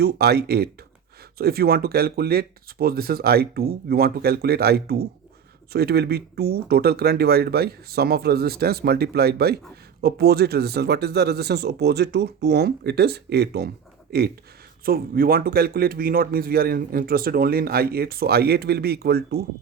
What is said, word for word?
to I eight. So if you want to calculate, suppose this is I two, you want to calculate I two. So it will be two total current divided by sum of resistance multiplied by opposite resistance. What is the resistance opposite to two ohm? It is eight ohm. eight. So we want to calculate V zero, means we are in, interested only in I eight. So I eight will be equal to